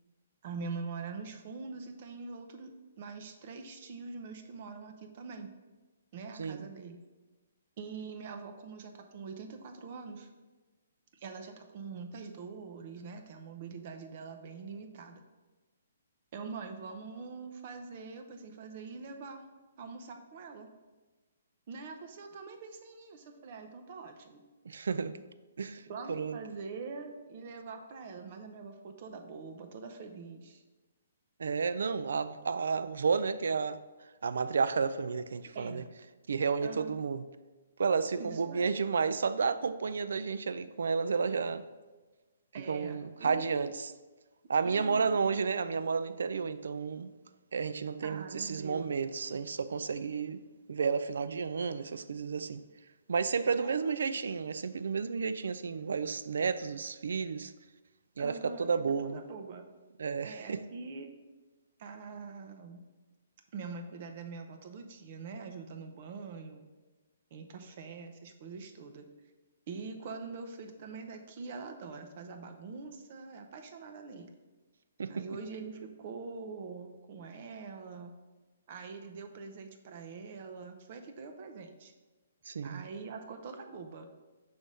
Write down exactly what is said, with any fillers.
A minha mãe mora nos fundos e tem outro, mais três tios meus que moram aqui também, né? A casa Sim. dele. E minha avó, como já tá com oitenta e quatro anos, ela já tá com muitas dores, né? Tem a mobilidade dela bem limitada. Eu, mãe, vamos fazer, eu pensei em fazer e levar, almoçar com ela. Né? Você, eu também pensei nisso. Eu falei, ah, então tá ótimo. Vamos Pronto. fazer e levar pra ela. Mas a minha avó ficou toda boba, toda feliz. É, não, a, a avó, né, que é a, a matriarca da família que a gente fala, né, É. que reúne todo Aham. mundo. Pô, elas ficam Isso bobinhas aí. demais, só da companhia da gente ali com elas, elas já ficam É. E. radiantes. A minha mora Uhum. longe, né, a minha mora no interior, então é, a gente não tem Ah, muitos não esses deu. momentos, a gente só consegue ver ela final de ano, essas coisas assim. Mas sempre é do mesmo Aham. jeitinho, é sempre do mesmo jeitinho, assim, vai os netos, os filhos, e ela fica Aham. toda Fica boa, toda né. boba. É, aqui a minha mãe cuida da minha avó todo dia, né? Ajuda no banho, em café, essas coisas todas. E quando meu filho também é daqui, ela adora, faz a bagunça, é apaixonada nele. Aí hoje ele ficou com ela, aí ele deu presente pra ela, foi a que ganhou o presente. Aí sim. ela ficou toda boba.